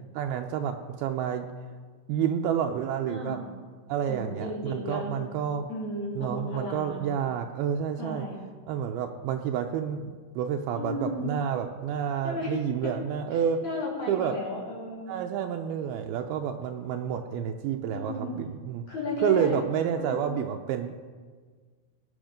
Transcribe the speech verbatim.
ดังนั้นจะแบบจะมายิ้มตลอดเวลาหรือแบบอะไรอย่างเงี้ยมันก็มันก็เนาะมันก็ยากเออใช่ๆมันเหมือนแบบบางทีบัสขึ้นรถไฟฟ้าบัสแบบหน้าแบบหน้าไม่ยิ้มเลยหน้าเออคือแบบใช่ใช่มันเหนื่อยแล้วก็แบบมันมันหมด energy ไปแล้วอะครับบิ่มก็เลยแบบไม่แน่ใจว่าบิ่มเป็น